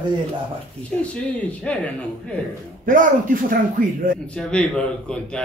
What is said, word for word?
vedere la partita. Sì, sì, c'erano, c'erano. Però era un tifo tranquillo. Eh. Non si aveva il contatto.